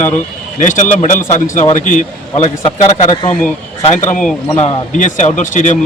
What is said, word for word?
నేషనల్లో medal సాధించిన వారికి వాళ్ళకి సత్కార కార్యక్రమం సాయంత్రము మన డిఎస్సి అవుట్డోర్ స్టేడియం